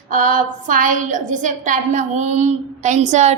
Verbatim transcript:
file जैसे tab में home, insert,